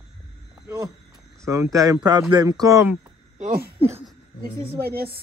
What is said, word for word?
No. Sometime problem come. No. This is when you